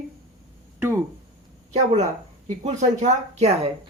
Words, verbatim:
To. क्या बोला कि कुल संख्या क्या है?